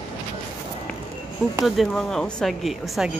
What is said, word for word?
Ito din mga usagi, usagi